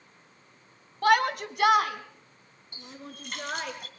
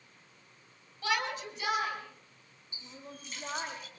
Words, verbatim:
Why won't you die? Why won't you die?